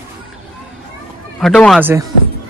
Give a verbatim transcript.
हटो वहां से।